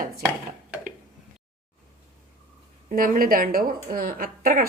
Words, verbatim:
സാധിച്ചിട്ടുണ്ട്. നമ്മളിതാണ്ടോ അത്ര